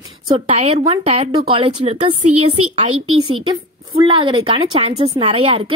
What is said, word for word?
So tier one tier two காலேஜில் இருக்க CSC ID சீட்டு full ஆகிறதுக்கான சான்சஸ் நிறையா இருக்குது.